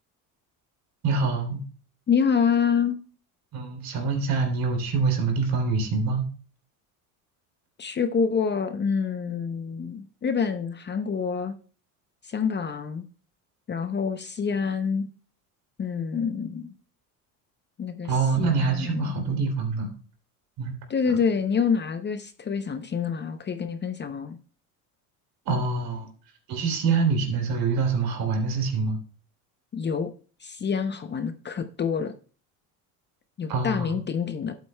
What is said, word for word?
你好，你好啊，嗯，想问一下，你有去过什么地方旅行吗？去过嗯日本、韩国、香港，然后西安，嗯那个哦，西那你还去过好多安，地方呢。嗯，对对对，你有哪个喜特别想听的吗？我可以跟你分享哦。哦，你去西安旅行的时候有遇到什么好玩的事情吗？有西安好玩的可多了，有大名哦，鼎鼎的。